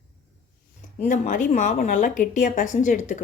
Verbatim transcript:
இந்த மாதிரி மாவை நல்லா கெட்டியாக பிசைஞ்சு எடுத்துக்கணும்.